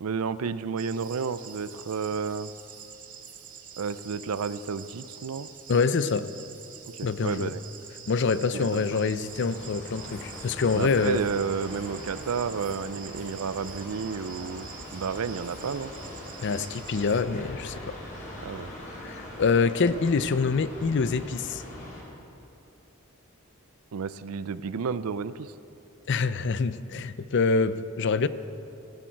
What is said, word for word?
Mais en pays du Moyen-Orient, ça doit être, euh, euh, ça doit être l'Arabie Saoudite, non? Ouais, c'est ça. Ok. Bah, bien Ouais, joué. bah, Moi, j'aurais pas su en vrai, j'aurais hésité entre euh, plein de trucs. Parce qu'en vrai, après, euh, euh, même au Qatar, euh, en Émi- Émirats Arabes Unis ou Bahreïn, il n'y en a pas, non? il y a Skip, il y a, mais je sais pas. Ah ouais. Euh, quelle île est surnommée île aux épices? Ouais, c'est l'île de Big Mom dans One Piece. Euh, J'aurais bien